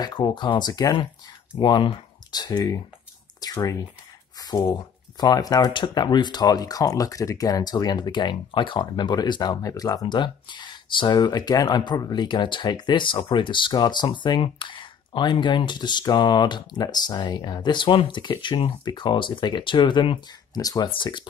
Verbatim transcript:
Decor cards again. One, two, three, four, five. Now I took that roof tile, you can't look at it again until the end of the game. I can't remember what it is now, maybe it was lavender. So again, I'm probably going to take this, I'll probably discard something. I'm going to discard, let's say, uh, this one, the kitchen, because if they get two of them, then it's worth six points.